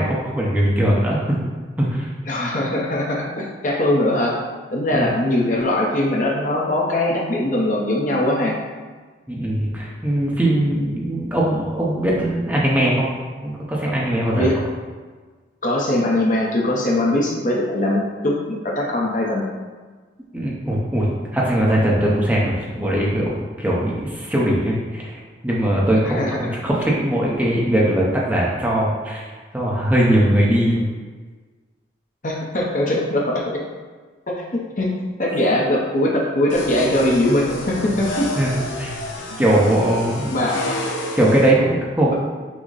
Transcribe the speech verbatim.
Của mình gần trơn đó. Cát Luân nữa hả? Tính ra là cũng nhiều thể loại phim mà nó nó có cái đặc điểm gần gần giống nhau quá ha. Ừm, ừm, phim ông ông biết anime không? Có, có xem anime bao giờ Biết, không? có xem anime, chưa có xem One Piece với lại là một chút Attack on Titan. Ừm, ui, ui, Attack on Titan tôi cũng xem rồi. Bộ đấy kiểu kiểu bị siêu đỉnh ấy. Nhưng mà tôi không không không thích mỗi cái việc là tác giả cho cho hơi nhiều người đi. Đúng rồi. Tác giả tập cuối tập cuối tác giả cho đi diễu binh. kiểu kiểu cái đấy cũng thuộc